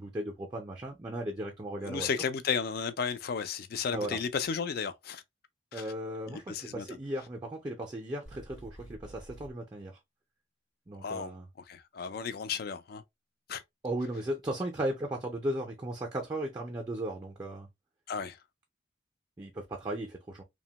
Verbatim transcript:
bouteille de propane, machin. Maintenant, elle est directement reliée à la Nous, c'est avec voiture. la bouteille, on en a parlé une fois, ouais, c'est mais ça la Ah bouteille. voilà. Il est passé aujourd'hui d'ailleurs. Heu, moi, Il je est crois qu'il passé est ce passé matin. hier, mais par contre, il est passé hier très, très tôt. Je crois qu'il est passé à sept heures du matin hier. Donc heu Waouh! OK. Avant les grandes chaleurs, hein? Oh oui, non, mais c'est de toute façon, ils travaillent plus à partir de deux heures. Ils commencent à quatre heures, ils terminent à deux heures, donc heu Ah oui. ils peuvent pas travailler, il fait trop chaud.